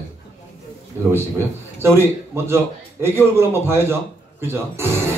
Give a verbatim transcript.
일로 오시고요. 자, 우리 먼저 애기 얼굴 한번 봐야죠. 그죠?